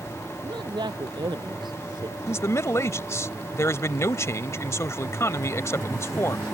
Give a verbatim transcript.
Not exactly enemies. Since the Middle Ages, there has been no change in social economy except in its form.